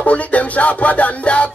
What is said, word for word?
Bullet them sharper than dog.